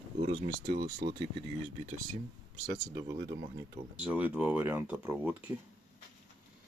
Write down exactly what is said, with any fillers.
розмістили слоти під ю ес бі Type-сі, все це довели до магнітоли. Взяли два варіанти проводки.